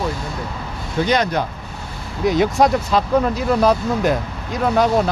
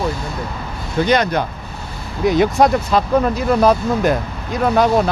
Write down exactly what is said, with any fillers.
있는데 그게 이제 우리가 역사적 사건은 일어났는데 일어나고